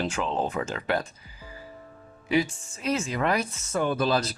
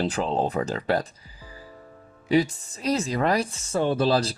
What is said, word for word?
control over their pet. It's easy, right? So the logic